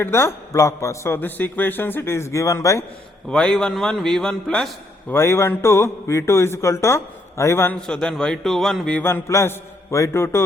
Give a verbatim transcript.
the block path. So this equations it is given by y eleven v one plus y twelve v two is equal to I one. So then y twenty-one v one plus y twenty-two